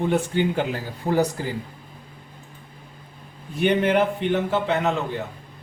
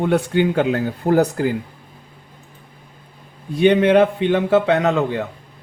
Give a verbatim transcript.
Full screen कर लेंगे, full screen. ये मेरा फिल्म का पैनल हो गया।